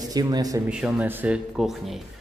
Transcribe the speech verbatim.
Гостиная, совмещенная с кухней.